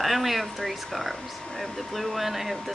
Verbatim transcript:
I only have three scarves. I have the blue one, I have this